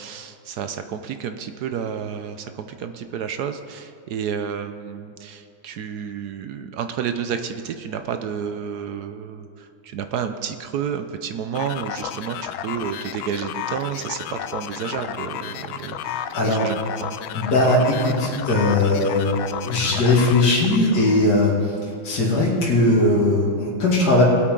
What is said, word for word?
ça ça complique un petit peu la ça complique un petit peu la chose et hem, tu entre les deux activités, tu n'as pas de tu n'as pas un petit creux, un petit moment où justement tu peux, heu, te dégager du temps? Ça, c'est pas trop envisageable, heu, d'échanger Alors, parfois? bah, écoute, heu, j'y réfléchis et heu, c'est vrai que, heu, comme je trava